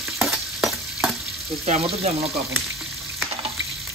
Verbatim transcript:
tomato द्या म्हणून कापून